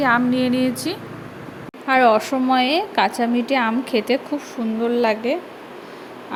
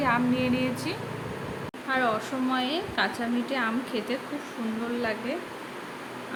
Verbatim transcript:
আম নিয়ে নিয়েছি। আর অসময়ে কাঁচা মিঠে আম খেতে খুব সুন্দর লাগে।